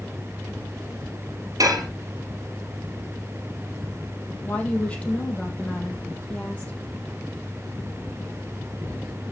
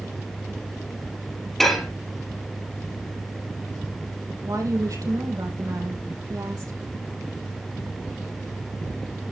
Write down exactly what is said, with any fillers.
Why do you wish to know about the matter? He asked.